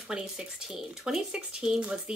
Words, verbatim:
twenty sixteen. twenty sixteen was the